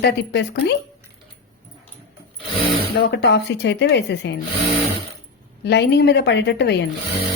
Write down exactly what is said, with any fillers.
ఇలా తిప్పేసుకుని ఇలా ఒక టాప్ స్టిచ్ అయితే వేసేసేయండి. లైనింగ్ మీద పడేటట్టు వేయండి.